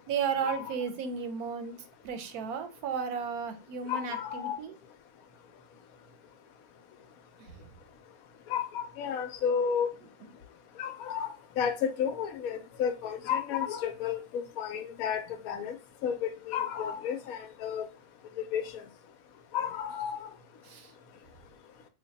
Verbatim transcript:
They are all facing immense pressure for uh, human activity. Yeah, so that's a true, and it's a constant and struggle to find that balance uh, between progress and uh, preservations.